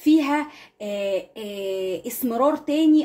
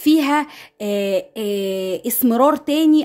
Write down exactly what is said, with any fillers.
فيها آآ آآ اسمرار تاني